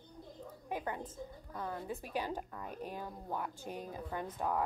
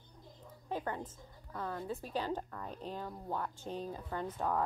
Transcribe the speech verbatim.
Hey friends, um, this weekend I am watching a friend's dog